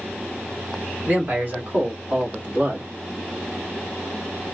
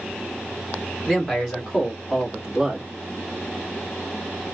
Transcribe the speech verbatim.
Vampires are cold, all but the blood.